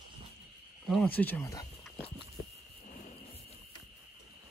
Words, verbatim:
あ、ついちゃうまた。